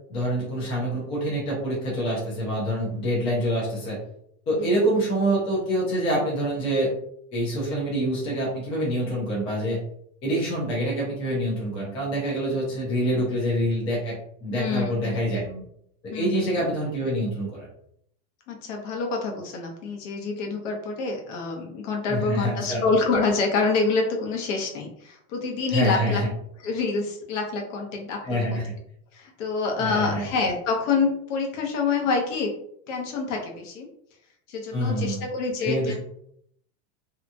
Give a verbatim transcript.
ধরেন যে কোনো সামনে কোনো কঠিন একটা পরীক্ষা চলে আসতেছে বা ধরেন ডেডলাইন চলে আসতেছে। তো হুম। এরকম সময়ত কি হচ্ছে যে আপনি ধরেন যে এই সোশ্যাল মিডিয়া ইউজটাকে আপনি কিভাবে নিয়ন্ত্রণ করেন? বা যে এডিকশনটা এটাকে আপনি কিভাবে নিয়ন্ত্রণ করেন? কারণ দেখা গেল যে হচ্ছে রিলে ঢুকলে যে রিল দে এক হুম, দেখার পর হুম, দেখাই যায়। হুম, তো হুম, এই হুম। জিনিসটাকে আপনি তখন কিভাবে নিয়ন্ত্রণ করেন? আচ্ছা, ভালো কথা বলছেন আপনি যে রিলে ঢোকার পরে আম ঘন্টার পর ঘন্টা আচ্ছা। স্ক্রল করা যায়। কারণ এগুলোর তো কোনো শেষ নাই। প্রতিদিনই হ্যাঁ, লাখ, হ্যাঁ, লাখ হ্যাঁ। Reels, lakh, lakh content upload হ্যাঁ, হ্যাঁ, হচ্ছে। হ্যাঁ। তো আ হ্যাঁ, হ্যাঁ। হ্যাঁ, তখন পরীক্ষার সময় হয় কি টেনশন থাকে বেশি। সেজন্য হুম, হুম। চেষ্টা করি যে এটা কিন্তু